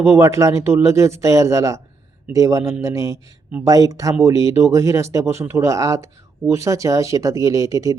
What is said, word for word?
वाटला आणि तो लगेच तयार झाला. देवानंदने बाईक थांबवली. दोघंही रस्त्यापासून थोडं आत ऊसाच्या शेतात गेले. तेथे